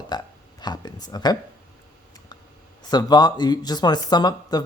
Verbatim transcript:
that happens, okay? So you just want to sum up the